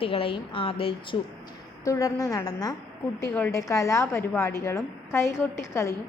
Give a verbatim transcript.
കുട്ടികളെയും ആദരിച്ചു. തുടർന്ന് നടന്ന കുട്ടികളുടെ കലാപരിപാടികളും കൈകൊട്ടിക്കളിയും